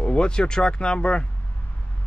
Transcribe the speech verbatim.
What's your truck number?